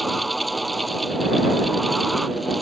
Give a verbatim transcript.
(no speech)